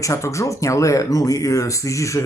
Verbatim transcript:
початок жовтня, але ну, свіжіше